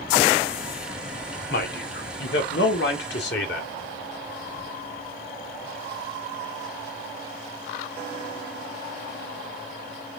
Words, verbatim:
My dear, you have no right to say that.